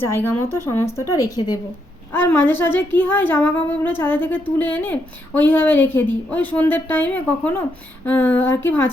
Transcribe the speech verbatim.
জায়গা মতো সমস্তটা রেখে দেবো। আর মাঝে সাঝে কী হয়, জামা কাপড়গুলো ছাদা থেকে তুলে এনে ওইভাবে রেখে দিই, ওই সন্ধ্যের টাইমে কখনো আর কি ভাঁজ